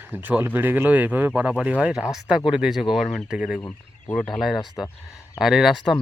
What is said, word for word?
জল বেড়ে গেলেও এইভাবে পারাপারি হয়। রাস্তা করে দিয়েছে গভর্নমেন্ট থেকে, দেখুন পুরো ঢালাই রাস্তা। আর এই রাস্তা